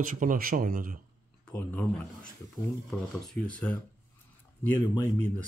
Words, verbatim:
që po na shohin atë. Po normal është kjo punë, për atë arsye se njeriu më i mirë